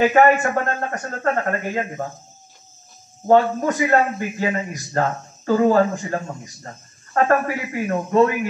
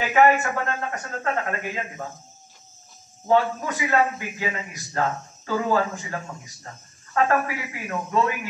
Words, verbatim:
Eh kahit sa banal na kasulatan, nakalagay yan, di ba? Huwag mo silang bigyan ng isda, turuan mo silang mangisda. At ang Pilipino, going